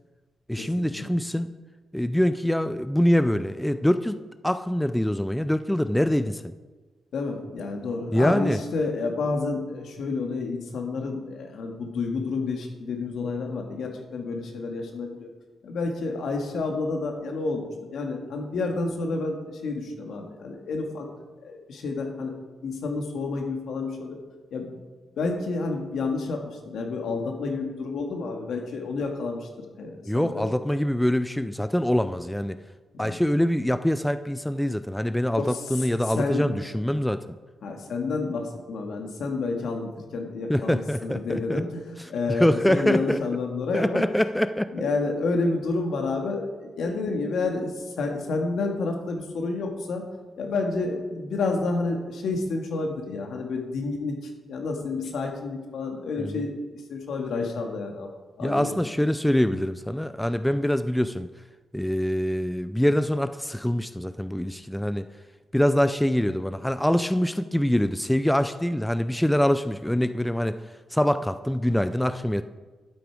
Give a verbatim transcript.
E şimdi de çıkmışsın e, diyorsun ki ya bu niye böyle? E dört yıl aklın neredeydi o zaman ya? dört yıldır neredeydin sen? Değil mi? Yani doğru. Ama Yani işte e, bazen e, şöyle oluyor. İnsanların e, hani bu duygu durum değişikliği dediğimiz olaylar var ya. Gerçekten böyle şeyler yaşanabiliyor. Ya belki Ayşe ablada da yani o olmuştur. Yani hani bir yerden sonra ben şey düşünüyorum abi. Yani en ufak e, bir şeyden hani insanda soğuma gibi falan bir şey oluyor. Ya belki hani yanlış yapmıştır. Yani böyle aldatma gibi bir durum oldu mu abi? Belki onu yakalamıştır e, yok, sende. aldatma gibi böyle bir şey zaten olamaz. Yani Ayşe öyle bir yapıya sahip bir insan değil zaten. Hani beni Yok aldattığını ya da aldatacağını sen düşünmem zaten. ha, senden bahsettim abi. Yani sen belki anlatırken yakalanmışsındır diye dedim. Ee, Yok. sen yanlış anladın orayı ama yani öyle bir durum var abi. Yani dediğim gibi yani sen, senden tarafta bir sorun yoksa ya bence biraz daha hani şey istemiş olabilir ya. Hani böyle dinginlik ya nasıl diyeyim bir sakinlik falan öyle bir Hı. şey istemiş olabilir Ayşe abla yani abi. Ya Anladın aslında mı? şöyle söyleyebilirim sana. Hani ben biraz biliyorsun eee, bir yerden sonra artık sıkılmıştım zaten bu ilişkiden. Hani biraz daha şey geliyordu bana. Hani alışılmışlık gibi geliyordu. Sevgi aşk değil de hani bir şeyler alışmış. Örnek veriyorum hani sabah kalktım günaydın akşam yat.